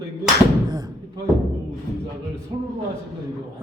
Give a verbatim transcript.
이게 히파이브 동작을 손으로 하시면 이제